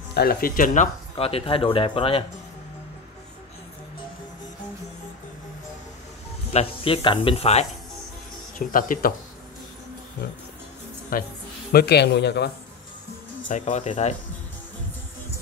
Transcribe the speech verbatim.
Đây là phía trên nóc, coi thì thấy độ đẹp của nó nha. Đây phía cạnh bên phải chúng ta tiếp tục. Đây mới keng luôn nha các bác. Đây các bác thể thấy